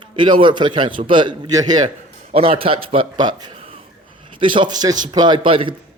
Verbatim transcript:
You don't work for the council, but you're here on our tax back. This office is supplied by the